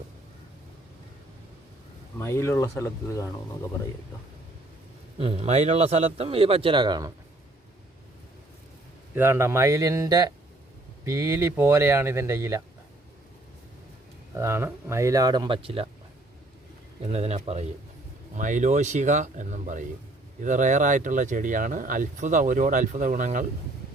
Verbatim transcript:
മയിലുള്ള സ്ഥലത്ത് ഇത് കാണുമെന്നൊക്കെ പറയുമല്ലോ. മയിലുള്ള സ്ഥലത്തും ഈ പച്ചില കാണും. ഇതാണ്ട മയിലിൻ്റെ പീലി പോലെയാണ് ഇതിൻ്റെ ഇല. അതാണ് മയിലാടും പച്ചില എന്നതിനെ പറയും. മൈലോശിക എന്നും പറയും. ഇത് റെയറായിട്ടുള്ള ചെടിയാണ്. അത്ഭുത ഒരുപാട് അത്ഭുത ഗുണങ്ങൾ